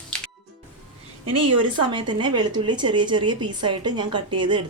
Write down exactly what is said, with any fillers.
ഇനി ഈ ഒരു സമയത്ത് തന്നെ വെളുത്തുള്ളി ചെറിയ ചെറിയ പീസായിട്ട് ഞാൻ കട്ട് ചെയ്ത്